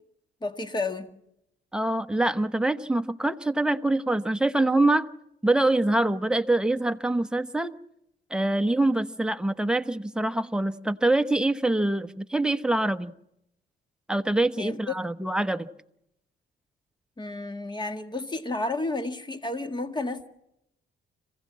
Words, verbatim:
لطيفة أوي. اه لا ما تابعتش، ما فكرتش اتابع كوري خالص. انا شايفه ان هما بداوا يظهروا، بدات يظهر كام مسلسل آه ليهم، بس لا ما تابعتش بصراحه خالص. طب تابعتي ايه في ال... بتحبي ايه في العربي، او تابعتي ايه في بص- العربي وعجبك؟ مم، يعني بصي العربي ماليش فيه قوي، ممكن